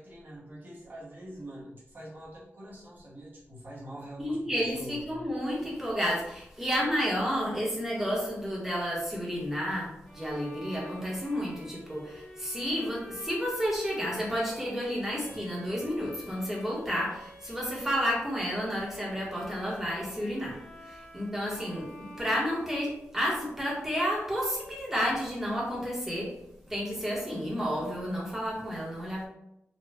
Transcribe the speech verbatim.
treinando, porque às vezes, mano, tipo, faz mal até pro coração, sabia? Tipo, faz mal real pro Sim, eles pessoa. ficam muito empolgados. E a maior, esse negócio do, dela se urinar de alegria acontece muito. Tipo, se, se você chegar, você pode ter ido ali na esquina dois minutos. Quando você voltar, se você falar com ela, na hora que você abrir a porta, ela vai se urinar. Então, assim, pra não ter, pra ter a possibilidade de não acontecer, tem que ser assim, imóvel, não falar com ela, não olhar